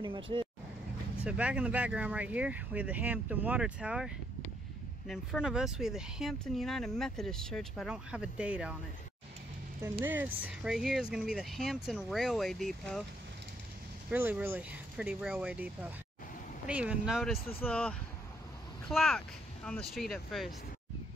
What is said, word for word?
pretty much it. So back in the background right here, we have the Hampton Water Tower. And in front of us, we have the Hampton United Methodist Church, but I don't have a date on it. Then this right here is going to be the Hampton Railway Depot. Really, really pretty railway depot. I didn't even notice this little clock on the street at first.